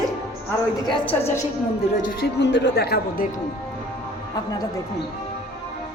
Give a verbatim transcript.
আর ওইদিকে হচ্ছে যে শিব মন্দির, ওই যে শিব মন্দিরও দেখাবো, দেখুন আপনারা দেখুন।